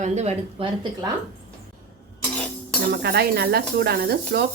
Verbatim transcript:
வந்து வறு வறுத்துக்கலாம். நம்ம கடாய் நல்லா சூடானதும் ஸ்லோ